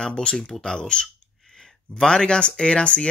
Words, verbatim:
ambos imputados. Vargas era